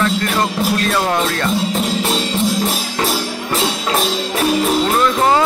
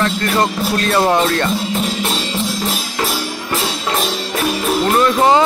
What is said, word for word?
কৃষক ফুলিয়া ভাউরিয়া ঊনৈশ